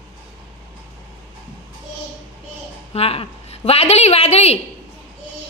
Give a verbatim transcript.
હા વાદળી વાદળી